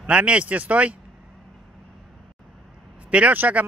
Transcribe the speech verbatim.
На месте стой. Вперед шагом.